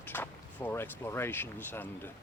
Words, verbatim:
for explorations and